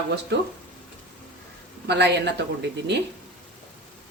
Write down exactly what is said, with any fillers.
ಆಗುವಷ್ಟು ಮಲಾಯಿಯನ್ನು ತಗೊಂಡಿದ್ದೀನಿ.